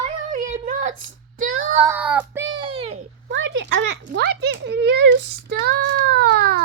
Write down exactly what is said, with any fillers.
Why are you not stopping? Why did I mean, why didn't you stop?